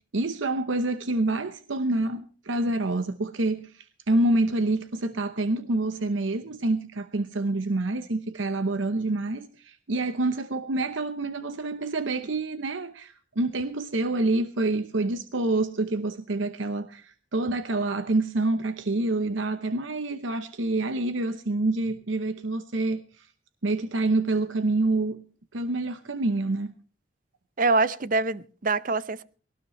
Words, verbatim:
Isso é uma coisa que vai se tornar prazerosa, porque é um momento ali que você tá tendo com você mesmo, sem ficar pensando demais, sem ficar elaborando demais. E aí, quando você for comer aquela comida, você vai perceber que, né, um tempo seu ali foi, foi disposto, que você teve aquela, toda aquela atenção para aquilo, e dá até mais, eu acho que alívio, assim, de, de ver que você meio que tá indo pelo caminho, pelo melhor caminho, né? É, eu acho que deve dar aquela sensação.